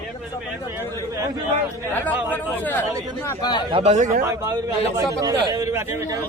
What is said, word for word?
બાવીસ